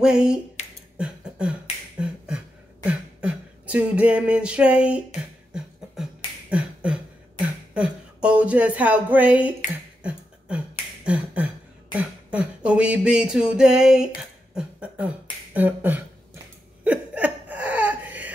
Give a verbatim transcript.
Wait uh, uh, uh, uh, uh, uh, to demonstrate uh, uh, uh, uh, uh, uh, oh, just how great uh, uh, uh, uh, uh, uh, uh, we be today. Uh, uh, uh, uh, uh.